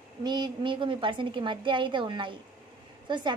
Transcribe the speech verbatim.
మీ మీకు మీ పర్సన్కి మధ్య అయితే ఉన్నాయి. సో